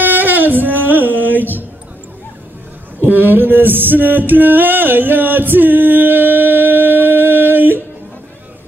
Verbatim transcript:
زاي ورنسنت لا ياتي